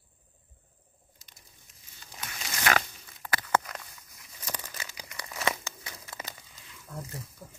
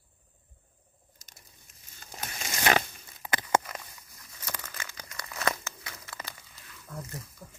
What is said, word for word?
Aduh, kok